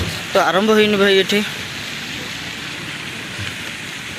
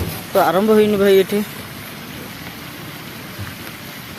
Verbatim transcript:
तो आरंभ होइनि भाई एठी